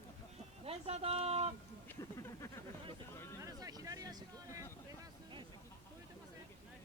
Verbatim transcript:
連鎖と